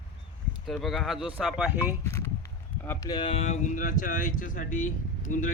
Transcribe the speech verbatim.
तर बघा हा जो साप आहे आपल्या उंदराच्या याच्यासाठी उंदरा